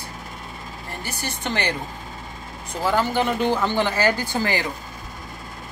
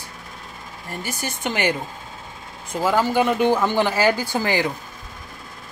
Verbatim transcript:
and this is tomato. So what I'm gonna do, I'm gonna add the tomato.